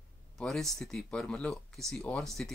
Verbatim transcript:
परिस्थिति पर मतलब किसी और स्थिति